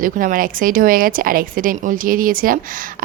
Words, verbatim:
দেখুন আমার এক সাইড হয়ে গেছে আর এক সাইডে আমি উল্টিয়ে দিয়েছিলাম।